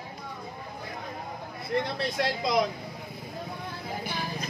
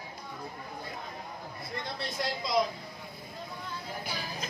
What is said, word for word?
Sino may cellphone?